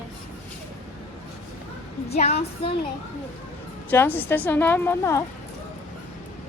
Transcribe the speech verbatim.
Cansu ne? Cansu istersen onu alma, onu al.